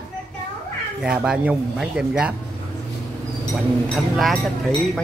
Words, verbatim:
Gà Ba Nhung bán trên Grab. Hoành Thánh Lá Cách Thủy bán